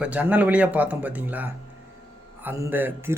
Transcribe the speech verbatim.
இப்போ ஜன்னல் வழியாக பார்த்தோம் பார்த்தீங்களா, அந்த திரு